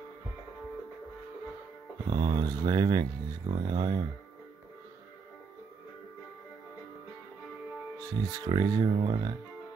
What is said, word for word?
Oh, he's leaving. He's going higher. See, it's crazy or what?